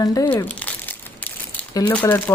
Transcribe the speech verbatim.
అంటే yellow colour